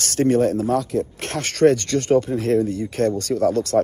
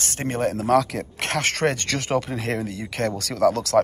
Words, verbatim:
stimulating the market. Cash trades just opening here in the U K. We'll see what that looks like.